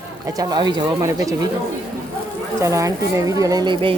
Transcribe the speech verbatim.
ચાલો આવી જાઓ અમારે પછી વિડીયો. ચાલો આંટીને વિડીયો લઈ લઈ બે